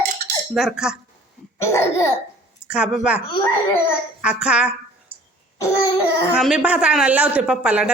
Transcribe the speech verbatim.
धर खा खा बाबा आ खा हा मी भात आणायला लावते पप्पाला.